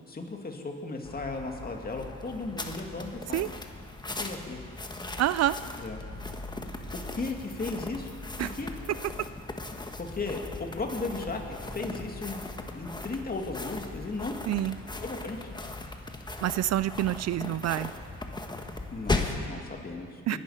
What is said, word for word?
Se um professor começar ela na sala de aula, todo mundo levanta. Sim. Aham. É. O que que fez isso? O que? Porque o próprio Baby Shark fez isso em trinta outras músicas e não Sim. foi pra frente. Uma sessão de hipnotismo, vai.